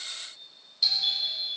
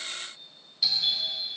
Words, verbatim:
(no speech)